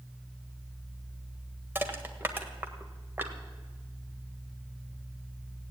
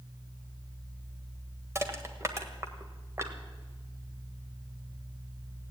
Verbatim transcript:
(no speech)